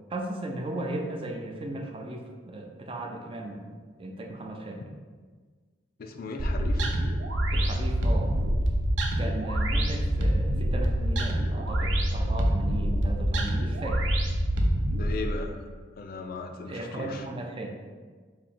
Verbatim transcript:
حاسس ان هو هيبقى زي فيلم الحريف آه، بتاع عادل امام، انتاج محمد خالد. اسمه ايه الحريف؟ الحريف اه كان منتج في في الثمانينات اعتقد أربعة وثمانين ثلاثة وثمانين مش فاكر. ده ايه بقى؟ انا ما اخراج اعتقدش. محمد خالد.